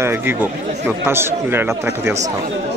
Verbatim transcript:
كيكو ثلاثطاش اللي على الطريق ديال الصحراء.